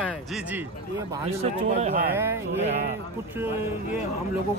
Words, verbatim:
जी जी, ये बाहर लोगों का जो है ये कुछ ये हम लोगों